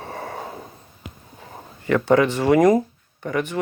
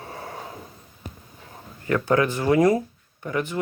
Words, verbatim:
Я передзвоню, передзвоню.